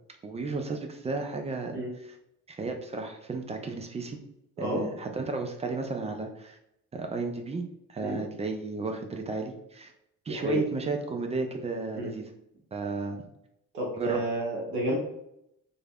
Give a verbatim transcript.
ويوجوال ساسبكتس ده حاجة مم. خيال بصراحة. فيلم بتاع كيفن سبيسي. آه، اه. حتى انت لو بصيت عليه مثلا على اي ام دي بي مم. هتلاقيه واخد ريت عالي، في دي شوية حقيقة. مشاهد كوميدية كده مم. لذيذة. طب ده فجربه. ده جامد.